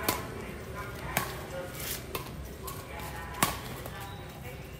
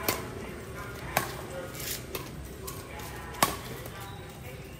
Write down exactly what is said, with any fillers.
(no speech)